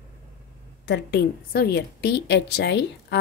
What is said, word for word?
thirteen. So here T H I